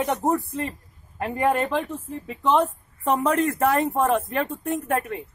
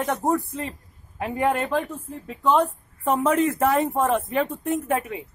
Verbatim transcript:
get a good sleep, and we are able to sleep because somebody is dying for us. We have to think that way.